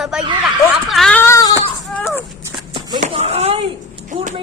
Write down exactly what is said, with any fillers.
ไปยืดหลังครับอ้าวไม่ได้พูดไม่